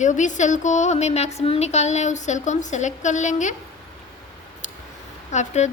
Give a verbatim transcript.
जो भी सेल को हमें मैक्सिमम निकालना है उस सेल को हम सेलेक्ट कर लेंगे। आफ्टर